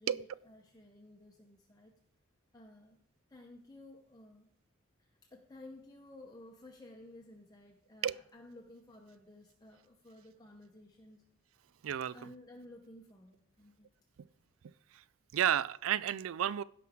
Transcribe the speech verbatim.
uh, sharing those insights. Uh, thank you. Uh, uh, thank you uh, for sharing this insight. Uh, I'm looking forward this uh, further conversations, You're welcome. and I'm looking forward. Thank you. Yeah, and and one more